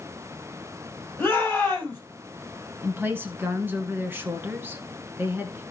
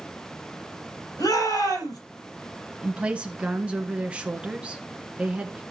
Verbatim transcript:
Love! In place of guns over their shoulders, they had